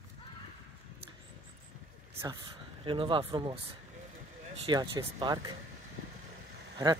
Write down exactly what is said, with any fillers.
S-a renovat frumos și acest parc. Arată